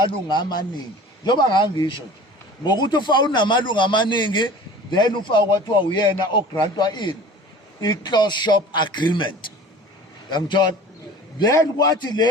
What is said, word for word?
amalunga amaningi njengoba ngangisho nje ngokuthi ufa unamalunga amaningi then ufa kwathiwa uyena ograntwa in i-close shop agreement yangithola then kwathi le